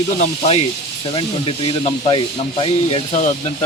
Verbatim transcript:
ಇದು ನಮ್ಮ ತಾಯಿ ಸೆವೆನ್ ಟ್ವೆಂಟಿ ತ್ರೀ ಇದು ನಮ್ಮ ತಾಯಿ ನಮ್ಮ ತಾಯಿ ಎರಡ್ ಸಾವಿರದ ಹದಿನೆಂಟು